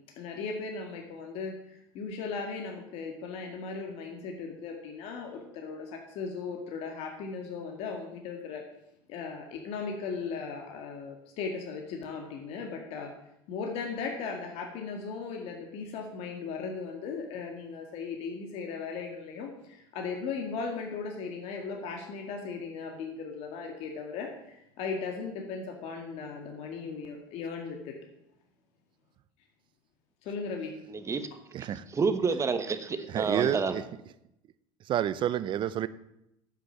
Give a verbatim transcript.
நிறைய பேர் நம்ம இப்போ வந்து யூஸ்வலாகவே நமக்கு இப்போல்லாம் என்ன மாதிரி ஒரு மைண்ட் செட் இருக்குது அப்படின்னா, ஒருத்தரோட சக்ஸஸோ ஒருத்தரோட ஹாப்பினஸோ வந்து அவங்ககிட்ட இருக்கிற எக்கனாமிக்கல் ஸ்டேட்டஸை வச்சு தான் அப்படின்னு. பட் மோர் தேன் தட் அந்த ஹாப்பினஸும் இல்லை அந்த பீஸ் ஆஃப் மைண்ட் வர்றது வந்து நீங்கள் செய் டெய்லி செய்கிற வேலைகள்லையும் அதை எவ்வளோ இன்வால்மெண்ட்டோடு செய்கிறீங்க, எவ்வளோ பேஷனேட்டாக செய்கிறீங்க அப்படிங்கிறதுல தான் இருக்கே தவிர it doesn't depends upon the money you earn with it. சொல்லுங்க ரவி. இன்னைக்கு ப்ரூஃப் பாருங்க. சாரி சொல்லுங்க, ஏதோ சொல்லி